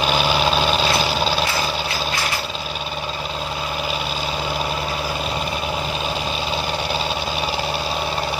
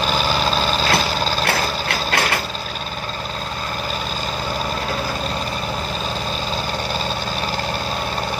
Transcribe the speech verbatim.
(no speech)